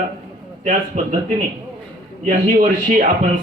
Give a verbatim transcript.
त्याच पद्धतीने याही वर्षी आपण